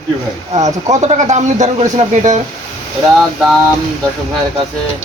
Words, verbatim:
আচ্ছা, কত টাকা দাম নির্ধারণ করেছেন আপনি এটার? এরা দাম দর্শক ভাইয়ের কাছে